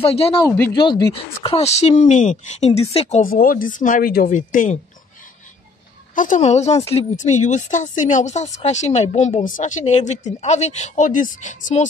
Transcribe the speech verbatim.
Vagina will be just be scratching me in the sake of all this marriage of a thing. After my husband sleep with me, you will start seeing me. I will start scratching my bum bum, scratching everything, having all these small